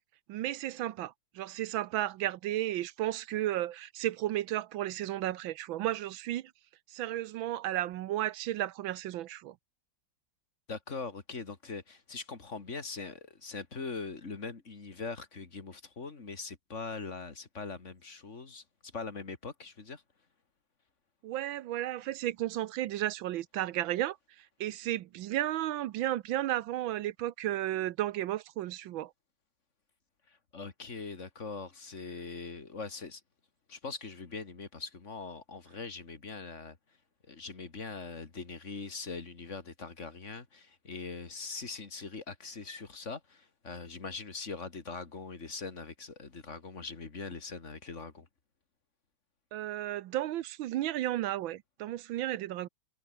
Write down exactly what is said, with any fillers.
Mais c'est sympa. Genre c'est sympa à regarder et je pense que euh, c'est prometteur pour les saisons d'après, tu vois. Moi, je suis sérieusement à la moitié de la première saison, tu vois. D'accord, ok. Donc, euh, si je comprends bien, c'est c'est un peu le même univers que Game of Thrones, mais c'est pas la c'est pas la même chose. C'est pas la même époque, je veux dire. Ouais, voilà, en fait, c'est concentré déjà sur les Targaryens et c'est bien, bien, bien avant euh, l'époque euh, dans Game of Thrones, tu vois. Ok, d'accord. C'est ouais, c'est. Je pense que je vais bien aimer parce que moi, en, en vrai, j'aimais bien la... j'aimais bien euh, Daenerys, euh, l'univers des Targaryens. Et euh, si c'est une série axée sur ça, euh, j'imagine aussi il y aura des dragons et des scènes avec ça- des dragons. Moi, j'aimais bien les scènes avec les dragons. Euh, dans mon souvenir, il y en a, ouais. Dans mon souvenir, il y a des dragons.